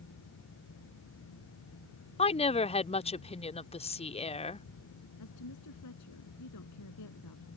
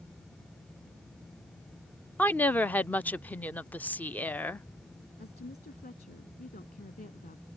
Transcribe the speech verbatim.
I never had much opinion of the sea air. As to Mister Fletcher, he don't care a bit about the